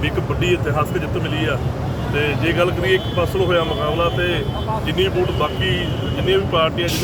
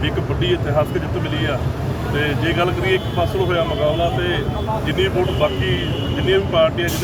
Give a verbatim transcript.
ਇੱਕ ਵੱਡੀ ਇਤਿਹਾਸਕ ਜਿੱਤ ਮਿਲੀ ਆ ਤੇ ਜੇ ਗੱਲ ਕਰੀਏ ਇੱਕ ਫਸਲ ਹੋਇਆ ਮੁਕਾਬਲਾ ਤੇ ਜਿੰਨੀ ਵੋਟ ਬਾਕੀ ਜਿੰਨੀਆਂ ਵੀ ਪਾਰਟੀਆਂ